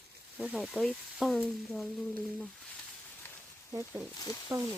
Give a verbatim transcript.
nó phải tới tông cho luôn nè, thế tự ít tông này